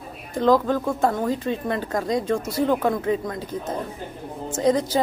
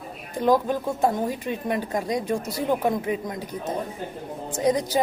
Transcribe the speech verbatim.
ਤੇ ਲੋਕ ਬਿਲਕੁਲ ਤੁਹਾਨੂੰ ਹੀ ਟ੍ਰੀਟਮੈਂਟ ਕਰ ਰਹੇ ਜੋ ਤੁਸੀਂ ਲੋਕਾਂ ਨੂੰ ਟ੍ਰੀਟਮੈਂਟ ਕੀਤਾ ਹੈ। ਸੋ ਇਹਦੇ